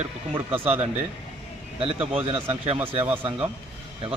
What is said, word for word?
కుకుముడి ప్రసాద్ అండి, దళిత భోజన సంక్షేమ సేవా సంఘం